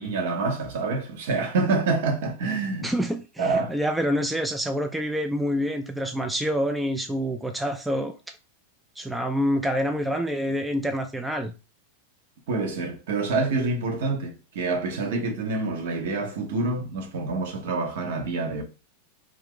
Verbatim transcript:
piña la masa, ¿sabes? O sea. Ah, Ya, pero no sé, o sea, seguro que vive muy bien, tendrá su mansión y su cochazo. Es una mm, cadena muy grande, eh, internacional. puede ser. Pero ¿sabes qué es lo importante? Que a pesar de que tenemos la idea a futuro, nos pongamos a trabajar a día de hoy.